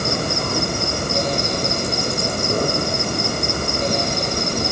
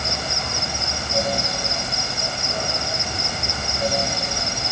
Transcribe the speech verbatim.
(no speech)